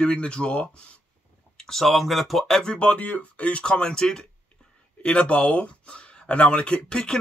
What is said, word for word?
doing the draw. So I'm going to put everybody who's commented in a bowl, and I'm going to keep picking